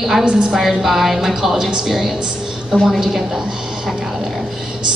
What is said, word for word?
I was inspired by my college experience. I wanted to get the heck out of there.